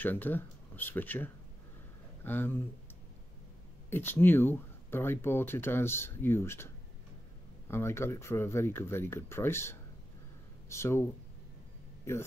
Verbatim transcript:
shunter or switcher. Um, it's new, but I bought it as used, and I got it for a very good, very good price. So, you know,